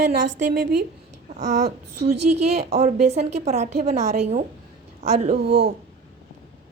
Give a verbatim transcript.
नाश्ते में भी आ, सूजी के और बेसन के पराठे बना रही हूँ। आलू वो